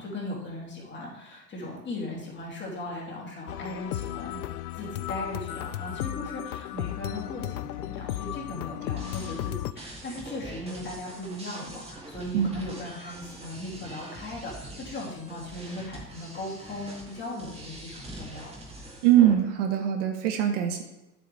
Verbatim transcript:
就跟有的人喜欢这种艺人喜欢社交来疗伤，爱人喜欢自己待着去疗伤，其实就是每个人的个性不一样，所以这个没有必要苛责自己。但是确实因为大家不一样嘛，所以可能有的人他是喜欢立刻聊开的，就这种情况，其实一个坦诚的沟通交流是非常重要的。嗯，好的好的，非常感谢。